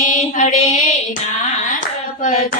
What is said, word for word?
હળે નાથ પધાર્યા